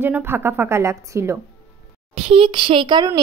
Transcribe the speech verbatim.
যেন ফাঁকা ফাঁকা লাগছিল। ঠিক সেই কারণে